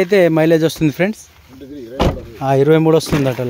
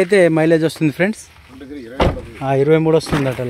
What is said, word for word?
అయితే మైలేజ్ వస్తుంది ఫ్రెండ్స్, ఇరవై మూడు వస్తుందట.